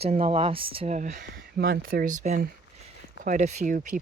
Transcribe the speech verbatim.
In the last uh, month, there's been quite a few people